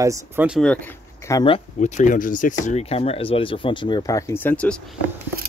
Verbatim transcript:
Has front and rear camera with three hundred sixty degree camera, as well as your front and rear parking sensors.